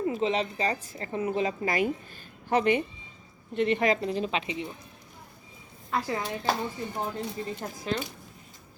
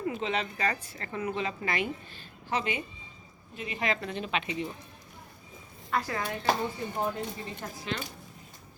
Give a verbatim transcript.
গোলাপ গাছ, এখন গোলাপ নাই, হবে, যদি হয় আপনাদের জন্য পাঠিয়ে দিব। আসেন আর একটা মোস্ট ইম্পর্টেন্ট জিনিস আছে,